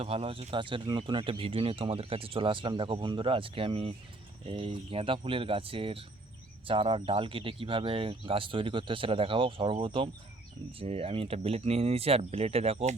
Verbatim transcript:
ভালো আছো তো আজকের নতুন একটা ভিডিও নিয়ে তোমাদের কাছে চলে আসলাম। দেখো বন্ধুরা, আজকে আমি এই গাঁদা ফুলের গাছের চারা ডাল কেটে কিভাবে গাছ তৈরি করতে সেটা দেখাবো। সর্বপ্রথম যে আমি একটা ব্লেড নিয়ে নিয়েছি, আর ব্লেডে দেখো